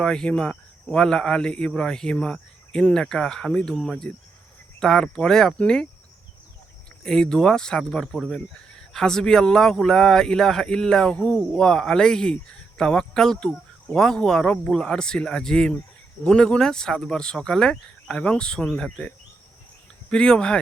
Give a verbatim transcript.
ইব্রাহিমা ওয়ালা আলি ইব্রাহিমা ইন্নাকা হামিদুম মাজিদ। তারপরে আপনি এই দোয়া সাতবার পড়বেন। হাসবি আল্লাহু লা ইলাহা ইল্লাহু ওয়া আলাইহি তাওয়াক্কালতু ওয়া হুয়া রব্বুল আরশিল আজিম গুনে গুনে সাতবার সকালে এবং সন্ধ্যাতে। প্রিয় ভাই,